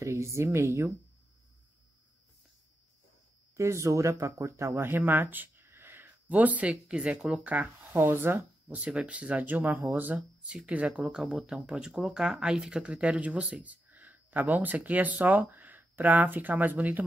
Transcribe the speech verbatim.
três e meio. Tesoura para cortar o arremate. Você que quiser colocar rosa, você vai precisar de uma rosa. Se quiser colocar o botão, pode colocar. Aí fica a critério de vocês, tá bom? Isso aqui é só pra ficar mais bonito.